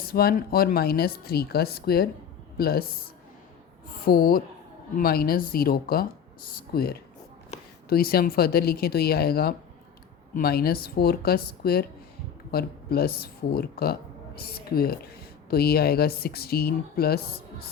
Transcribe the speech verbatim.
One और minus three का square plus four minus zero का स्क्वायर। तो इसे हम फर्दर लिखें तो ये आएगा माइनस फोर का स्क्वायर और प्लस फोर का स्क्वायर। तो ये आएगा सिक्सटीन प्लस